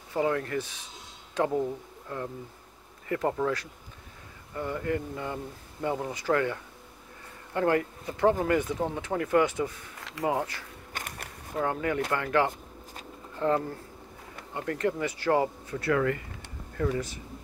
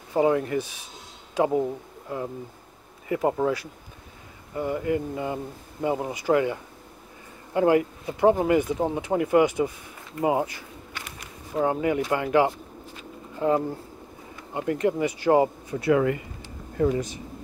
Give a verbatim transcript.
following his double um, hip operation uh, in um, Melbourne, Australia. Anyway, the problem is that on the twenty-first of March, where I'm nearly banged up, um, I've been given this job for Jerry. Here it is.